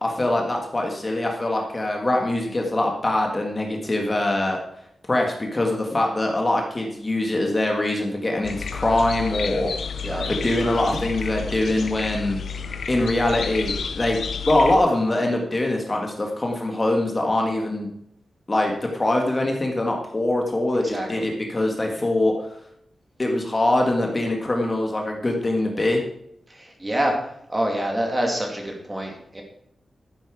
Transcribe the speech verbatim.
I feel like that's quite silly. I feel like uh, rap music gets a lot of bad and negative uh, press because of the fact that a lot of kids use it as their reason for getting into crime or yeah. for doing a lot of things they're doing when in reality, they, well, a lot of them that end up doing this kind of stuff come from homes that aren't even like deprived of anything. They're not poor at all. They just did it because they thought it was hard and that being a criminal is like a good thing to be. Yeah. Oh yeah, that, that's such a good point. It,